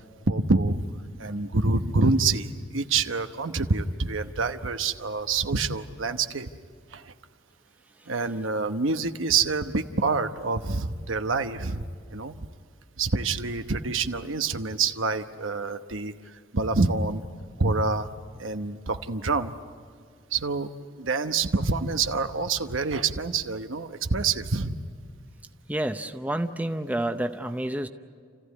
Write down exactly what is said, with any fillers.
Popo, and Guru, Gurunsi each uh, contribute to a diverse uh, social landscape. And uh, music is a big part of their life, you know, especially traditional instruments like uh, the balafon, kora, and talking drum. So dance performance are also very expensive, you know, expressive. Yes, one thing uh, that amazes